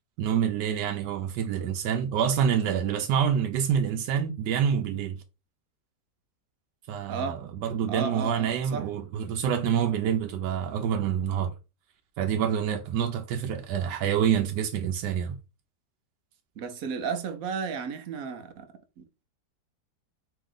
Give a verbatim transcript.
نوم الليل يعني هو مفيد للإنسان. هو أصلا اللي اللي بسمعه إن جسم الإنسان بينمو بالليل، اه فبرضه اه بينمو وهو اه اه نايم، صح. و- وسرعة نموه بالليل بتبقى أكبر من النهار. فدي برضه ن- نقطة بتفرق آه، حيويا في جسم الإنسان يعني. بس للأسف بقى يعني احنا